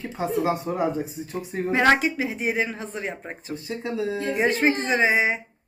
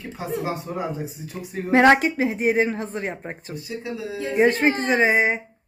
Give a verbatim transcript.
Pastadan sonra alacak. Sizi çok seviyorum. Merak etme, hediyelerin hazır Yaprakçığım. Hoşçakalın. Görüşmek üzere.